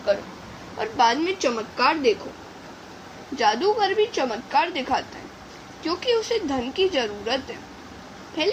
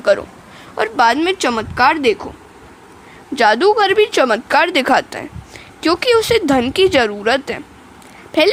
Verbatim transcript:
करो और बाद में चमत्कार देखो। जादूगर भी चमत्कार दिखाता है क्योंकि उसे धन की ज़रूरत है।